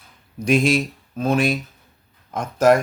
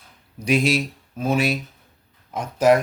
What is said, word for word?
দেহি মনে আত্মায়